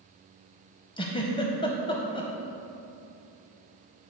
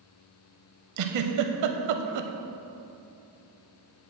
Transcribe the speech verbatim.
(no speech)